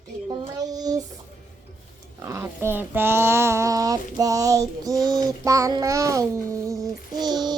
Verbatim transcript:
Tita Mais. Happy birthday, Tita Mais.